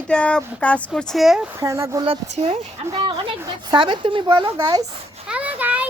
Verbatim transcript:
এটা কাজ করছে, ফেনা গোলাচ্ছে। সাবের তুমি বলো গাইস। Hello guys,